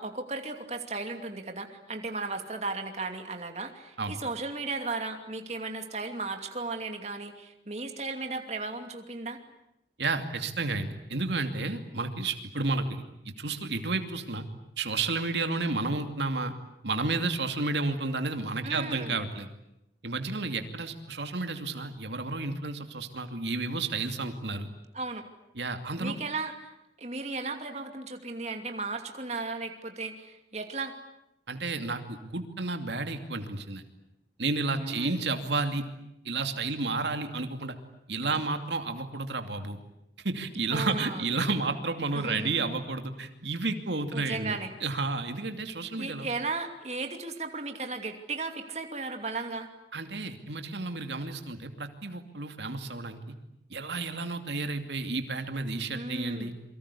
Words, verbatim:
ఒక్కొక్కరికి ఒక్కొక్క స్టైల్ ఉంటుంది కదా! అంటే మన వస్త్రధారణ కానీ అలాగా. ఈ అవును. సోషల్ మీడియా ద్వారా మీకేమన్నా స్టైల్ మార్చుకోవాలి అని గాని, మీ స్టైల్ మీద ప్రభావం చూపిందా? యాహ్! ఖచ్చితంగా అండి. ఎందుకు అంటే మనకి ష్ ఇప్పుడు మనకి ఈ చూస్తూ ఎటువైపు చూస్తున్నా సోషల్ మీడియాలోనే మనం ఉంటున్నామా? మన మీదే సోషల్ మీడియా ఉంటుందా? అనేది మనకే అర్థం హ్మ్. కావట్లేదు. ఈ మధ్యకాలంలో ఎక్కడ సోషల్ మీడియా చూసినా ఎవరెవరో ఇన్‌ఫ్లుయెన్సర్స్ వస్తున్నారు. ఏవేవో స్టైల్స్ అంటున్నారు. అవును. యాహ్! అందులో మీకెలా మీరు ఎలా ప్రభావితం చూపింది? అంటే మార్చుకున్నారా? లేకపోతే ఎట్లా? అంటే నాకు గుడ్ కన్నా బ్యాడే ఎక్కువనిపించిందండి. నేనిలా చేంజ్ అవ్వాలి, ఇలా స్టైల్ మారాలి అనుకోకుండా, ఇలా మాత్రం అవ్వకూడదురా బాబు! ఇలా ఆ! ఇలా మాత్రం మనం రెడీ అవ్వకూడదు. ఇవి ఎక్కువవుతున్నాయండి. నిజంగానే. ఆ! ఎందుకంటే సోషల్ ఎ మీడియాలో ఎలా ఏది చూసినప్పుడు మీకలా గట్టిగా ఫిక్స్ అయిపోయారు బలంగా? అంటే ఈ మధ్య కాలంలో మీరు గమనిస్తుంటే ప్రతి ఒక్కళ్ళు ఫేమస్ అవ్వడానికి ఎలా ఎలానో తయారైపోయి ఈ ప్యాంట్ మీద ఈ షర్ట్ ఎయండి, హ్మ్.